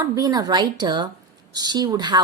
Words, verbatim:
not been a writer, she would have